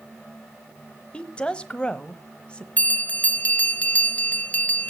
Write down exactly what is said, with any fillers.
He does grow.